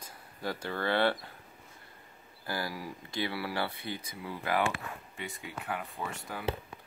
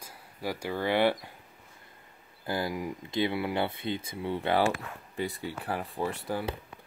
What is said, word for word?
that they were at and gave them enough heat to move out. Basically kind of forced them.